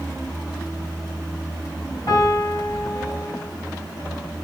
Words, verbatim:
(no speech)